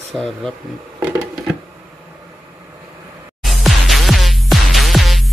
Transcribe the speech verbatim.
Sarap.